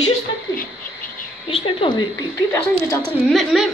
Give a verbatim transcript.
Juste plus. Juste le temps, plus personne ne veut t'entendre. Même, même,